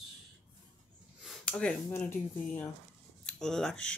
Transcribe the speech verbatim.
Okay, I'm gonna do the uh, Lush